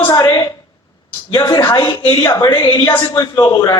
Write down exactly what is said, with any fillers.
सारे या फिर हाई एरिया, बड़े एरिया से कोई फ्लो हो रहा है